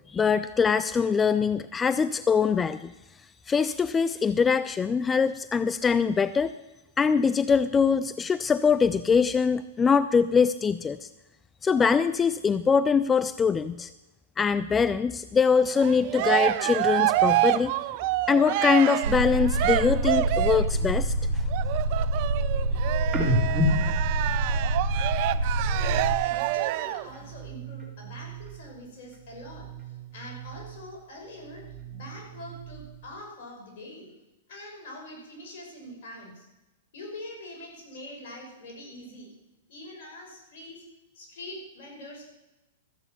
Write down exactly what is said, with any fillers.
But classroom learning has its own value. Face to face interaction helps understanding better, and digital tools should support education, not replace teachers. So, balance is important for students and parents. They also need to guide children properly. And what kind of balance do you think works best? Technology also improved uh, banking services a lot, and also earlier bank work took half of the day, and now it finishes in times. U P I payments made life very easy. Even our streets, street vendors